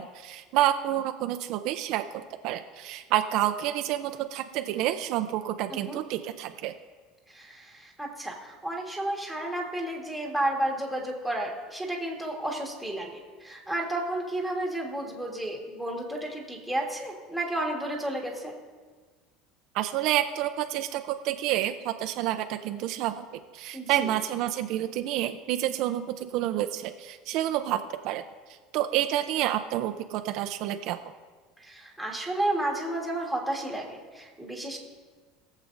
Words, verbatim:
বা পুরোনো কোনো ছবি শেয়ার করতে পারেন। আর কাউকে নিজের মতো থাকতে দিলে সম্পর্কটা হুম, কিন্তু হুম। টিকে থাকে। আচ্ছা, অনেক সময় সাড়া না পেলে যে বারবার যোগাযোগ করার সেটা কিন্তু অস্বস্তি লাগে। আর তখন কিভাবে যে বুঝবো যে বন্ধুত্বটা কি টিকে আছে নাকি অনেক দূরে চলে গেছে? আসলে একতরফা চেষ্টা করতে গিয়ে হতাশা লাগাটা কিন্তু স্বাভাবিক। তাই জি। মাঝে মাঝে বিরতি নিয়ে নিজের যে অনুভূতিগুলো রয়েছে সেগুলো ভাবতে পারেন। তো এটা নিয়ে আপনার অভিজ্ঞতাটা আসলে কেমন? আসলে মাঝে মাঝে আমার হতাশই লাগে, বিশেষ